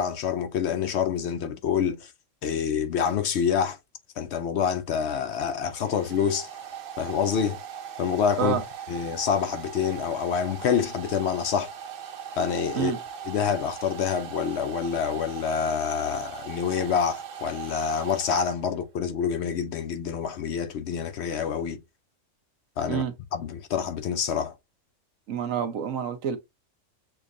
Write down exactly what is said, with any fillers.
عن شرم وكده، لان شرم زي انت بتقول إيه، بيعملوك سياح. فانت الموضوع انت الخطوه فلوس، فاهم قصدي؟ فالموضوع هيكون اه. إيه، صعب حبتين او او مكلف حبتين معنى صح. فانا إيه، إيه، امم دهب اختار دهب ولا ولا ولا نويبع ولا مرسى علم؟ برضو كل الناس بيقولوا جميله جدا جدا ومحميات والدنيا هناك رايقه قوي قوي. فانا امم حب محتار حبتين الصراحه. ما انا ب... ما انا قلت لك.